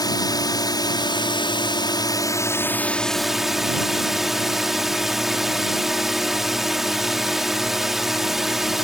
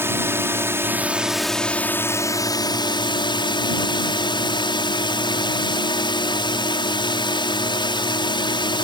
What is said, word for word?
(no speech)